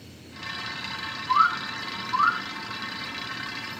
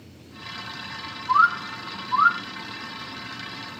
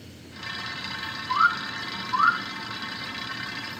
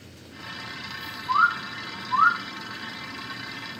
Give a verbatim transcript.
(no speech)